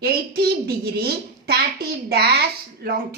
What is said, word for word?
eighty degree thirty dash longitude.